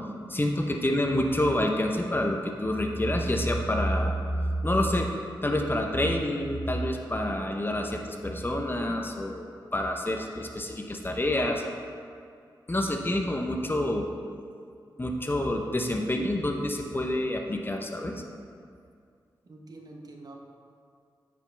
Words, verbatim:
siento que tiene mucho alcance para lo que tú requieras, ya sea para, no lo sé, tal vez para trading, tal vez para ayudar a ciertas personas o para hacer específicas tareas. No sé, tiene como mucho, mucho desempeño en donde se puede aplicar, ¿sabes? Entiendo, entiendo.